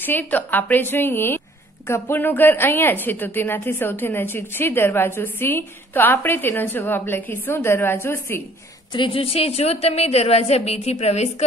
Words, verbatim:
છે તો આપણે જોઈએ ગપ્પુનું ઘર અહીંયા છે તો તેનાથી સૌથી નજીક છે દરવાજો સી, તો આપણે તેનો જવાબ લખીશું દરવાજો સી. ત્રીજું છે જો તમે દરવાજા બી થી પ્રવેશ કરો